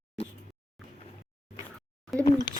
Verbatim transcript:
Elim